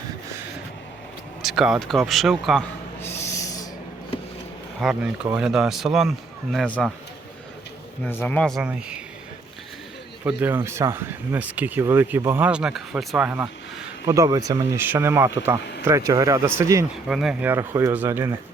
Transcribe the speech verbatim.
Цікава така обшивка. Гарненько виглядає салон, не, за, не замазаний. Подивимося, наскільки великий багажник Volkswagen. Подобається мені, що нема тут третього ряду сидінь. Вони, я рахую, взагалі не